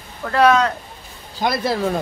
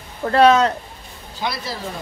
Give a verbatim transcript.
ওটা সাড়ে চার মণ